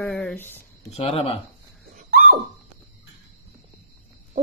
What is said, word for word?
Suara apa?